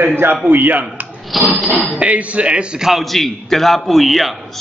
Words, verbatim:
跟人家不一样 ，A 四 S 靠近跟它不一样。